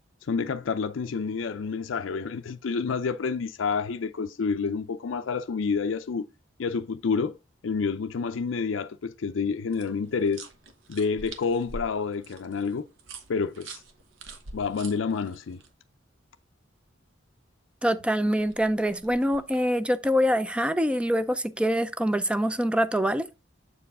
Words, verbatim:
Son de captar la atención y de dar un mensaje. Obviamente el tuyo es más de aprendizaje y de construirles un poco más a su vida y a su, y a su futuro. El mío es mucho más inmediato, pues que es de generar un interés de, de compra o de que hagan algo, pero pues va- van de la mano, sí. Totalmente, Andrés. Bueno, eh, yo te voy a dejar y luego si quieres conversamos un rato, ¿vale?